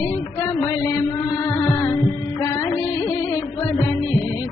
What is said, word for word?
कमल